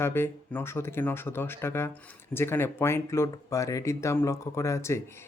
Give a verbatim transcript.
যাবে নশো থেকে নশো দশ টাকা। যেখানে পয়েন্ট লোড বা রেডির দাম লক্ষ্য করা আছে